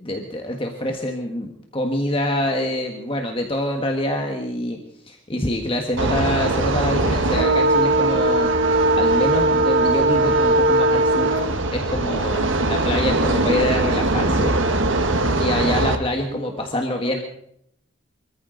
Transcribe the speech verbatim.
te, te- te ofrecen comida, eh, bueno, de todo en realidad y, y sí, claro, se nota, se nota la diferencia. Acá en Chile es como, al menos donde yo vivo, como un poco más al sur, es como la playa es como para ir a relajarse y allá la playa es como pasarlo bien.